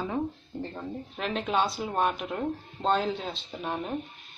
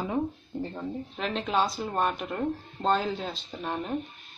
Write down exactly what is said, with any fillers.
ఇదిగోండి రెండు గ్లాసులు వాటర్ బాయిల్ చేస్తున్నాను.